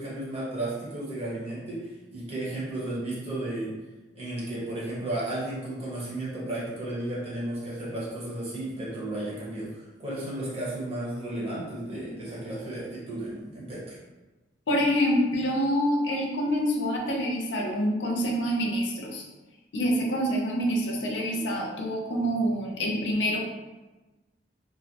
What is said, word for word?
ejemplos más drásticos de gabinete y qué ejemplos has visto de, en el que, por ejemplo, a alguien con conocimiento práctico le diga tenemos que hacer las cosas así y Petro lo haya cambiado? ¿Cuáles son los casos más relevantes de, de esa clase de actitud en, en Petro? Por ejemplo, él comenzó a televisar un consejo de ministros y ese consejo de ministros televisado tuvo como un, el primero